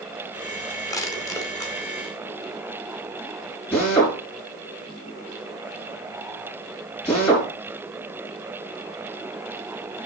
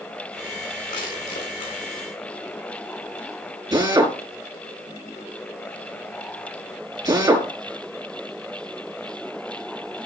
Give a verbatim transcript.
(no speech)